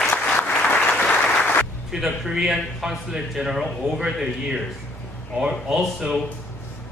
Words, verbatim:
To the Korean Consulate General over the years, also